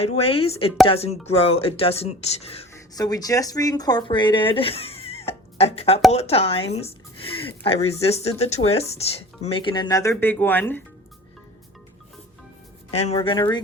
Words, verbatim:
sideways, it doesn't grow, it doesn't. So we just reincorporated a couple of times. I resisted the twist, making another big one. And we're gonna re